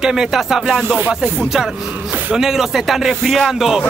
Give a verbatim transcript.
¿Qué me estás hablando? Vas a escuchar. Los negros se están resfriando.